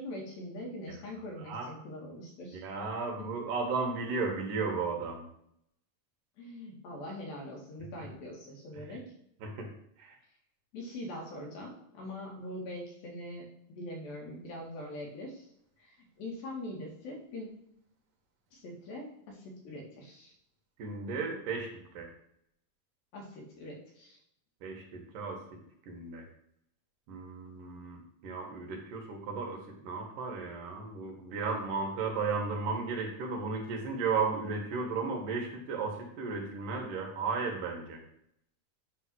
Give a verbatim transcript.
içinde güneşten korunmak Aha. için kullanılmıştır. Ya bu adam biliyor, biliyor bu adam. Allah helal olsun. Güzel gidiyorsun şimdilik. Bir şey daha soracağım ama bu belki seni bilemiyorum biraz zorlayabilir. İnsan midesi günde kaç litre asit üretir? Günde beş litre. Asit üretir. Beş litre asit günde. Hmm, ya üretiyorsa o kadar asit ne yapar ya? Bu biraz mantığa dayandırmam gerekiyor da bunun kesin cevabı üretiyordur ama beş litre asit de üretilmez ya. Hayır bence.